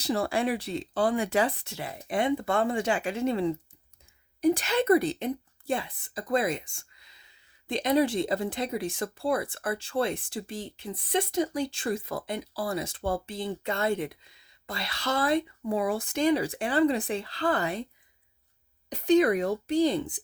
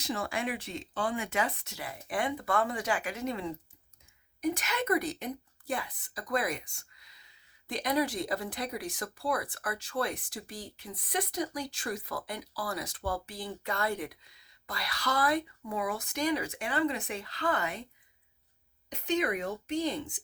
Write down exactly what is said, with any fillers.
additional energy on the desk today and the bottom of the deck. I didn't even... Integrity. And yes, Aquarius. The energy of integrity supports our choice to be consistently truthful and honest while being guided by high moral standards. And I'm going to say high ethereal beings.